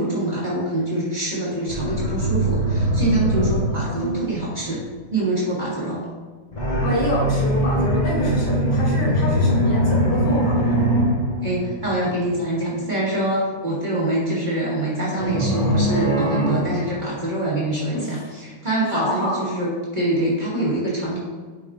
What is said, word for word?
重嘛，但我可能就是吃了就是肠胃特别舒服，所以他们就说把子肉特别好吃。你有没有吃过把子肉？没有吃过把子肉，那个是什它是它是什么呀？怎么个做法呢？诶，那我要给你讲一讲。虽然说我对我们就是我们家乡美食不是懂很多，但是这把子肉要跟你说一下。它把子肉就好好。是对对对，它会有一个长